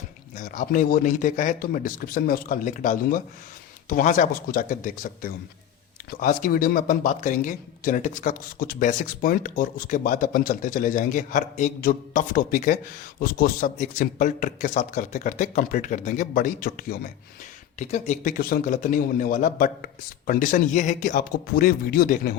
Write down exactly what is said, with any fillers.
अगर आपने वो नहीं देखा है तो मैं डिस्क्रिप्शन में उसका लिंक डाल दूंगा, तो वहाँ से आप उसको जाकर देख सकते हो। तो आज की वीडियो में अपन बात करेंगे जेनेटिक्स का कुछ बेसिक्स पॉइंट, और उसके बाद अपन चलते चले जाएंगे हर एक जो टफ टॉपिक है उसको सब एक सिंपल ट्रिक के साथ करते करते कंप्लीट कर देंगे बड़ी चुटकियों में, ठीक है। एक भी क्वेश्चन गलत नहीं होने वाला, बट कंडीशन ये है कि आपको पूरे वीडियो देखने